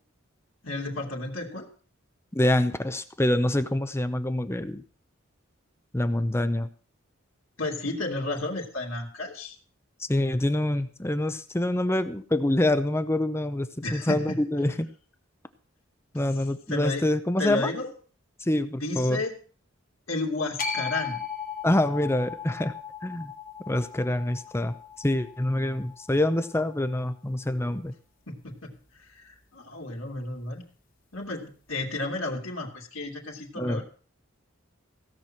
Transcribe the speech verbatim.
¿En el departamento de cuál? de Ancash, pero no sé cómo se llama como que el- la montaña. Pues sí, tenés razón, está en Ancash. Sí, tiene un, eh, no sé, tiene un nombre peculiar, no me acuerdo el nombre, estoy pensando ahorita. No, no, no, Te no, lo, di- este, ¿cómo se te lo llama? digo. Sí, por favor. Dice el Huascarán. Ah, mira, Huascarán, ahí está. Sí, no me, sabía dónde estaba, pero no, no me sé el nombre. Ah, bueno, menos mal. Bueno, pues te, tírame la última, pues que ya casi es tu A ver. alrededor.